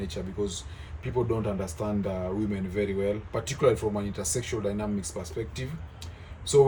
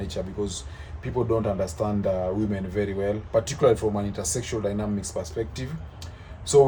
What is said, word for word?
nature, because people don't understand uh, women very well, particularly from an intersexual dynamics perspective. So